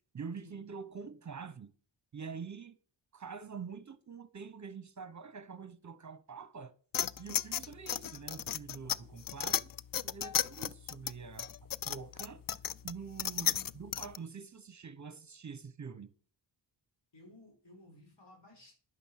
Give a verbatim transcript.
E eu vi que entrou conclave. E aí casa muito com o tempo que a gente está agora, que acabou de trocar o Papa. E o filme sobre isso, né? O filme do, do conclave, ele é sobre isso, sobre a, a troca do, do Papa. Não sei se você chegou a assistir esse filme. Eu, eu ouvi falar bastante.